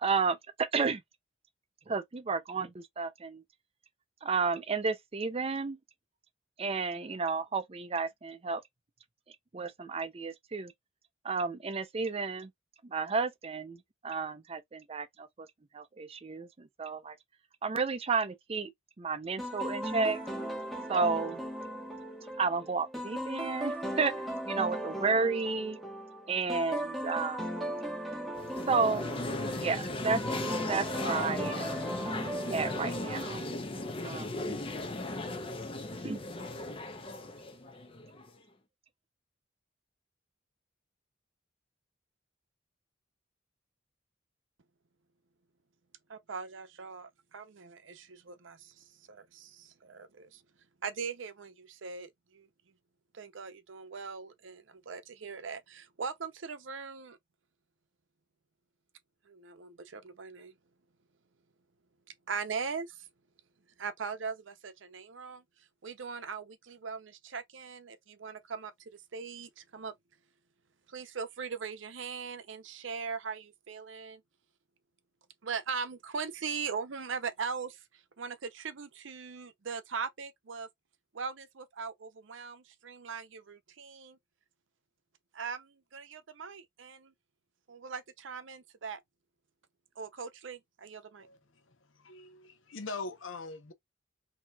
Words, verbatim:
Um, because people are going through stuff and um in this season, and you know, hopefully you guys can help with some ideas too. Um, in this season, my husband um has been diagnosed with some health issues, and so like I'm really trying to keep my mental in check. So I don't go off the deep end, you know, with the worry. And um, so, yeah, that's that's where I am at right now. I apologize, y'all. I'm having issues with my ser- service. I did hear when you said you, you thank God you're doing well, and I'm glad to hear that. Welcome to the room. I do not want to butcher up nobody's name. Inez. I apologize if I said your name wrong. We're doing our weekly wellness check-in. If you want to come up to the stage, come up. Please feel free to raise your hand and share how you feeling. But um, Quincy or whomever else want to contribute to the topic with wellness without overwhelm, streamline your routine, I'm going to yield the mic, and who would like to chime into that? Or Coach Lee, I yield the mic. You know, um,